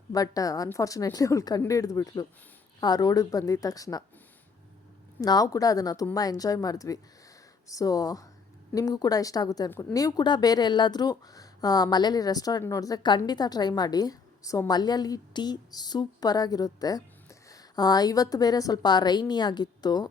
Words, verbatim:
But unfortunately ಅವಳು ಕಂಡು ಹಿಡಿದ್ಬಿಟ್ಲು ಆ ರೋಡಿಗೆ ಬಂದಿದ್ದ ತಕ್ಷಣ. ನಾವು ಕೂಡ ಅದನ್ನು ತುಂಬ ಎಂಜಾಯ್ ಮಾಡಿದ್ವಿ. ಸೊ ನಿಮಗೂ ಕೂಡ ಇಷ್ಟ ಆಗುತ್ತೆ ಅನ್ಕೊಂಡು, ನೀವು ಕೂಡ ಬೇರೆ ಎಲ್ಲಾದರೂ ಮಲಯಾಳಿ ರೆಸ್ಟೋರೆಂಟ್ ನೋಡಿದ್ರೆ ಖಂಡಿತ ಟ್ರೈ ಮಾಡಿ. So Malayali tea ಸೂಪರಾಗಿರುತ್ತೆ. ಇವತ್ತು ಬೇರೆ ಸ್ವಲ್ಪ ರೈನಿ ಆಗಿತ್ತು,